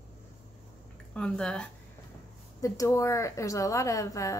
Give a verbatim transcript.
on the the door. There's a lot of uh,